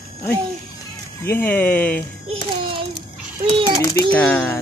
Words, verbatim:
Ay. Yay! Yay! Baby cat.